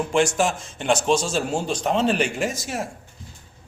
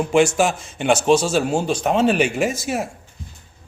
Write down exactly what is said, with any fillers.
puesta en las cosas del mundo, estaban en la iglesia.